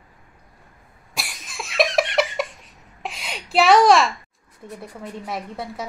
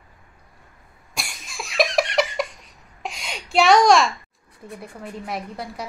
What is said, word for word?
क्या हुआ? ठीक है, देखो मेरी मैगी बनकर